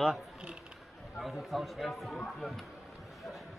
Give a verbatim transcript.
Also,